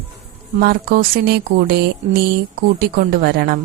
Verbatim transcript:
മർക്കോസിനെ കൂടെ നീ കൂട്ടിക്കൊണ്ടുവരണം.